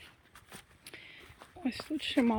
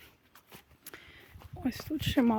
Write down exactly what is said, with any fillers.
Ось тут ще мало.